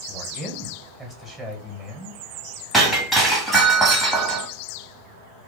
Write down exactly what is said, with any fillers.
"You're in," asked the Shaggy Man.